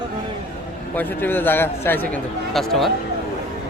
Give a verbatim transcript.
পঁয়ষট্টির ভিতরে জায়গা চাইছে কিন্তু কাস্টমার।